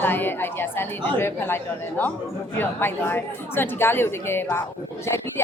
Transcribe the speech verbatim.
လာရဲ့ idea ဆန်းလေးတွေဖက်လိုက်တော့လဲနော်ပြီးတော့ပိုက်သွားတယ်ဆိုတော့ဒီကားလေးကိုတကယ်ပါရိုက်ပြီး